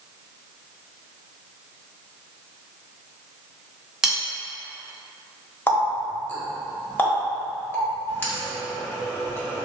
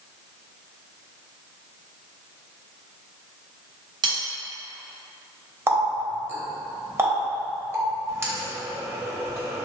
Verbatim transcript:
(no speech)